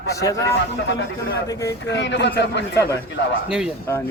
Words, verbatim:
शेजार आपण कमीत कमी आता एक तीन चार महिने चालू आहे नियोजन.